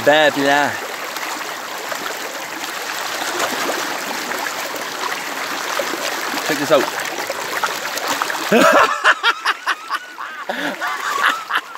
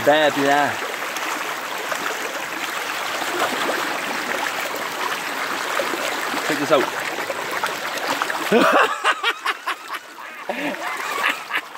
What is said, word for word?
Bad là. Check this out.